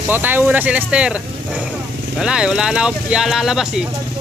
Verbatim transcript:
Po tayo muna si Lester. Wala eh, wala na akong ialalabas eh.